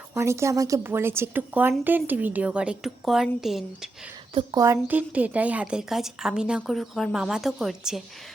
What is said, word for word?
অনেকে আমাকে বলেছে একটু কন্টেন্ট ভিডিও করে, একটু কন্টেন্ট। তো কন্টেন্ট এটাই হাতের কাজ, আমি না করুক আমার মামা তো করছে।